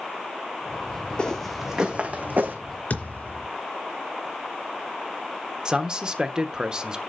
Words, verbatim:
Some suspected persons